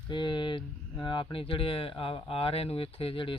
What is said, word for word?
ਤੇ ਆਪਣੇ ਜਿਹੜੇ ਆ ਰਹੇ ਨੂੰ ਇੱਥੇ ਜਿਹੜੇ